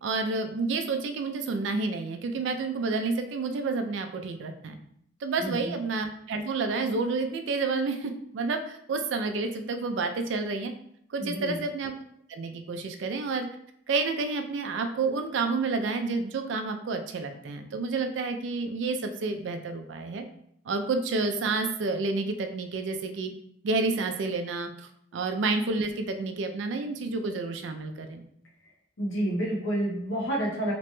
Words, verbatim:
और ये सोचें कि मुझे सुनना ही नहीं है, क्योंकि मैं तो इनको बदल नहीं सकती, मुझे बस अपने आप को ठीक रखना है। तो बस वही हुँ। अपना हेडफ़ोन लगाए ज़ोर इतनी तेज़ आवाज़ में मतलब उस समय के लिए जब तक वो बातें चल रही हैं, कुछ इस तरह जी। से अपने आप को करने की कोशिश करें और कहीं न कहीं अपने आप को उन कामों में लगाएँ ज जो काम आपको अच्छे लगते हैं। तो मुझे लगता है कि ये सबसे बेहतर उपाय है और कुछ साँस लेने की तकनीकें जैसे कि गहरी साँसें लेना और माइंडफुलनेस की तकनीकें अपनाना, इन चीज़ों को ज़रूर शामिल करें। जी, बिल्कुल, बहुत अच्छा लगा